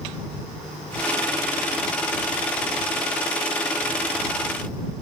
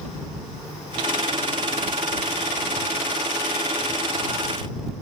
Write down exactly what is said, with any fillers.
(no speech)